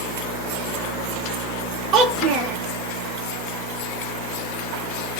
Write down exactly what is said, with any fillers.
Ekmek.